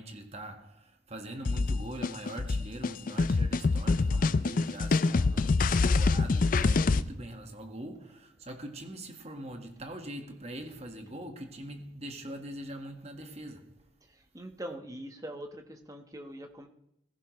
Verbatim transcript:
Ele tá fazendo muito gol, ele é o maior artilheiro, o maior artilheiro da história do Real Madrid, já temporada, muito bem em relação ao gol. Só que o time se formou de tal jeito para ele fazer gol que o time deixou a desejar muito na defesa. Então, e isso é outra questão que eu ia comentar